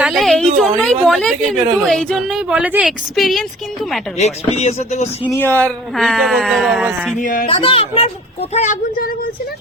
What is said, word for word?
তাহলে এই জন্যই বলে কিন্তু এই জন্যই বলে যে এক্সপেরিয়েন্স কিন্তু ম্যাটার করে। এক্সপেরিয়েন্সের থেকে সিনিয়র, এইটা বলতে হবে সিনিয়র। দাদা আপনার কোথায় আগুন জ্বলে বলছিলেন?